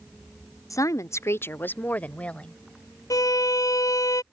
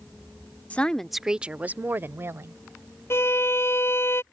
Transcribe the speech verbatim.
Simon Screecher was more than willing.